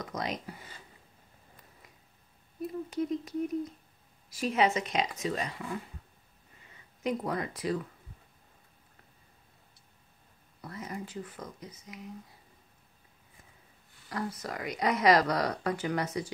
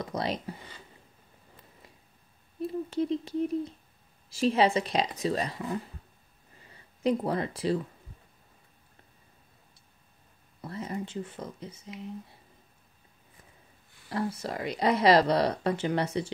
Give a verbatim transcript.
look like. Little kitty kitty. She has a cat too at home. I think one or two. Why aren't you focusing? I'm sorry. I have a bunch of messages